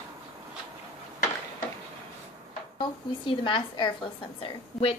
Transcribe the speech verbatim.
We see the mass airflow sensor, which